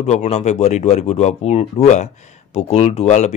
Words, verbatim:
dua puluh enam Februari dua ribu dua puluh dua pukul dua lebih